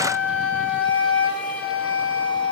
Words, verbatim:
(no speech)